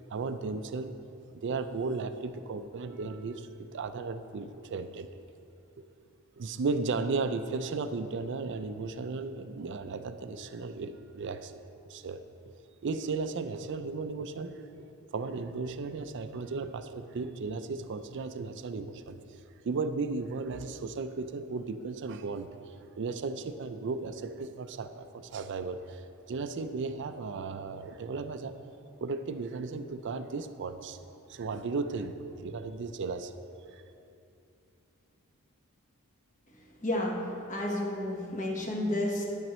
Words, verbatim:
about themselves, they are more likely to compare their lives with others and feel threatened. This makes journey a reflection of internal and emotional uh, rather than external re- reaction. Is jealousy a natural human emotion? From an evolutionary and psychological perspective, jealousy is considered as a natural emotion. Human beings evolved as a social creature who depends on bond, relationship, and group acceptance for, survival. for survival. Jealousy may have uh, developed as a protective mechanism to guard these bonds. So, what do you think regarding this jealousy? Yeah, as you mentioned this